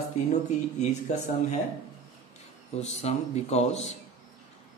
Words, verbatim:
तीनों की एज का सम है, तो सम बिकॉज